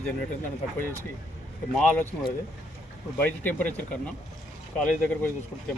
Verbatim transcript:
Generator దాన్ని తక్కువ చేసి మా ఆలోచన కూడా అదే. ఇప్పుడు బయట టెంపరేచర్ కన్నా కాలేజ్ దగ్గర పోయి చూసుకుంటే